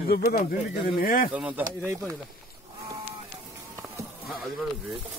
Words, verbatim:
Dove non ti dicono niente?